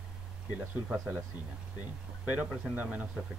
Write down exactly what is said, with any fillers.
que la sulfasalacina, ¿sí? Pero presenta menos efectividad.